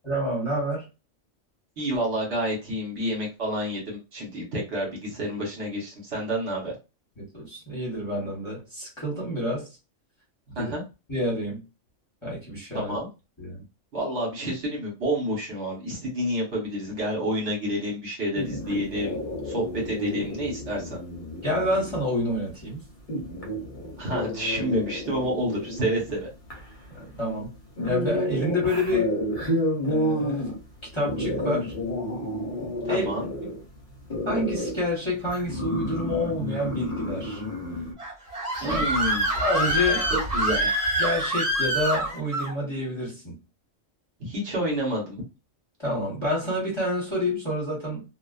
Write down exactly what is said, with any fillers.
Selam abi, ne haber? İyi vallahi gayet iyiyim. Bir yemek falan yedim. Şimdi tekrar bilgisayarın başına geçtim. Senden ne haber? Ne olsun? İyidir benden de. Sıkıldım biraz. Dedim Aha, bir arayayım. Belki bir şeyler tamam. yani. Vallahi bir şey söyleyeyim mi? Bomboşum abi. İstediğini yapabiliriz. Gel oyuna girelim, bir şeyler izleyelim, sohbet edelim, ne istersen. Gel ben sana oyun oynatayım. Ha, düşünmemiştim ama olur. Seve seve. Tamam. Ya ben, elinde böyle bir e, kitapçık var. Hep Tamam. hangisi gerçek, hangisi uydurma olmayan bilgiler. Hmm, Sadece çok güzel. gerçek ya da uydurma diyebilirsin. Hiç oynamadım. Tamam. Ben sana bir tane sorayım, sonra zaten